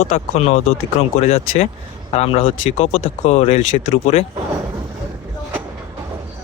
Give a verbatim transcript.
কপোতাক্ষ নদ অতিক্রম করে যাচ্ছে আর আমরা হচ্ছি কপোতাক্ষ রেল সেতুর উপরে।